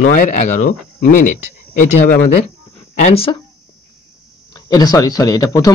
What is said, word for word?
নয়ের এগারো মিনিট। এটি হবে আমাদের অ্যান্সার। এটা সরি সরি এটা প্রথম